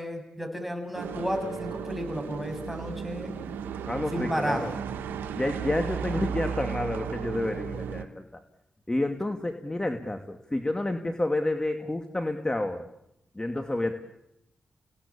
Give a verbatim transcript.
eh, ya tenía algunas cuatro o cinco películas por ver esta noche ah, no, sin sí, parar. Claro. Ya, ya yo tengo ya tan nada lo que yo debería ya empezar. Y entonces, mira el caso. Si yo no la empiezo a ver desde justamente ahora, yo entonces voy a